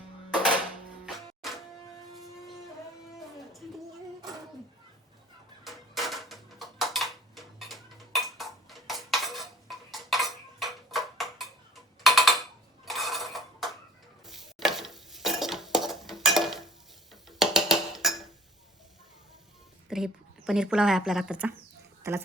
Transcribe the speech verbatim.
तर हे पनीर पुलाव आहे आपला रात्रीचा. त्याला